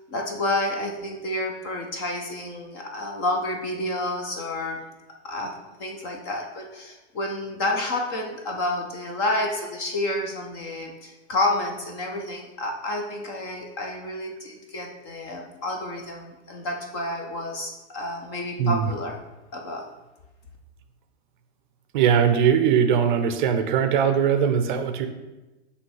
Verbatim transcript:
That's why I think they're prioritizing uh, longer videos or uh, things like that. But when that happened about the likes and the shares and the comments and everything, I, I think I, I really did get the algorithm, and that's why I was uh, maybe Mm. popular about. Yeah, and you you don't understand the current algorithm. Is that what you?